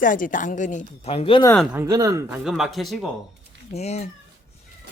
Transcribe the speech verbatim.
비싸지 당근이. 당근은 당근은 당근 마켓이고. 네.